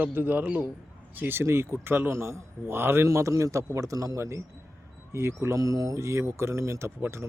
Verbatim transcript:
లబ్ధిదారులు చేసిన ఈ కుట్రలోన వారిని మాత్రం మేము తప్పుపడుతున్నాం, కానీ ఈ కులంను ఏ ఒక్కరిని మేము తప్పుపట్టడం